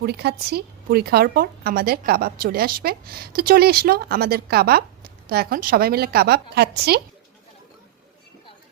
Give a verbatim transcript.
পুরি খাচ্ছি। পুরি খাওয়ার পর আমাদের কাবাব চলে আসবে। তো চলে আসলো আমাদের কাবাব। তো এখন সবাই মিলে কাবাব খাচ্ছি।